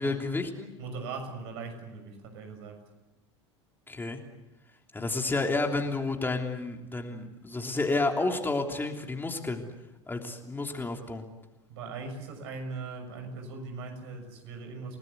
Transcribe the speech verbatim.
Für Gewicht? Moderatem oder leichtem Gewicht, hat er gesagt. Okay. Ja, das ist ja eher, wenn du dein, dein das ist ja eher Ausdauertraining für die Muskeln, als Muskeln aufbauen. Aber eigentlich ist das eine, eine Person, die meinte, das wäre irgendwas